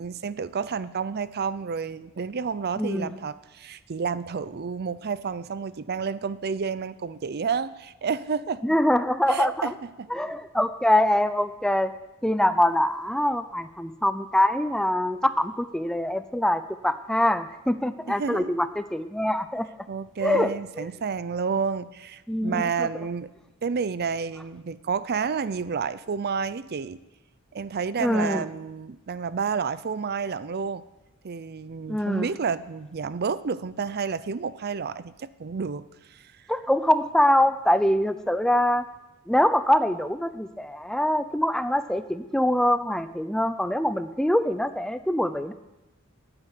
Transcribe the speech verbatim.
xem thử có thành công hay không, rồi đến cái hôm đó thì làm Ừ. thật. Chị làm thử một hai phần xong rồi chị mang lên công ty cho em ăn cùng chị á. OK em, OK. Khi nào mà đã hoàn thành xong cái, a, tác phẩm của chị thì em sẽ là chuột vặt ha. Em sẽ là chuột vặt cho chị nha. Ok, em sẵn sàng luôn. Mà cái mì này thì có khá là nhiều loại phô mai ấy chị. Em thấy đang là Ừm, đang là ba loại phô mai lận luôn. Thì không ừm. biết là giảm bớt được không ta, hay là thiếu một hai loại thì chắc cũng được. Chắc cũng không sao, tại vì thực sự ra nếu mà có đầy đủ nó thì sẽ cái món ăn nó sẽ chỉnh chu hơn, hoàn thiện hơn, còn nếu mà mình thiếu thì nó sẽ cái mùi vị